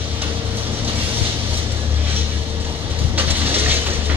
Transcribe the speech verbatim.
(no speech)